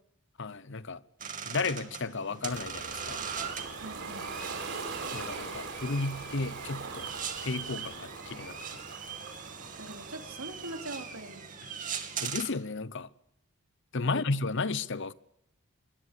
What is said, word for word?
はい、なんか誰が来たかわからないじゃないですか。なんか古着ってちょっと抵抗感が綺麗なくて。ちょっとその気持ちはわかります。ですよね、なんか前の人が何してたか